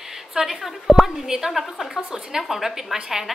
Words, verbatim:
สวัสดีค่ะทุกคนยินดีต้อนรับทุกคนเข้าสู่ช่องของ Rabbit มาแชร์